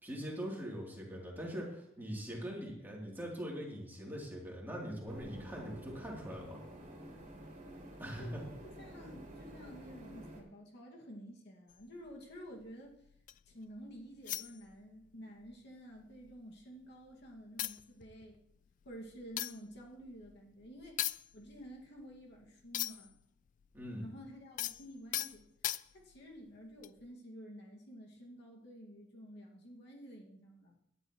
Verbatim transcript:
皮鞋都是有鞋跟的，但是你鞋跟里面你再做一个隐形的鞋跟，那你从这一看你不就看出来了吗？这样就像就是踩宝桥就很明显啊，就是我其实我觉得挺能理解，就是男男生啊对这种身高上的那种自卑或者是那种焦虑的感觉，因为我之前看过一本书嘛，嗯，然后它叫《亲密关系》。它其实里面就有分析，就是男性的身高对于这种两性关系的影响的。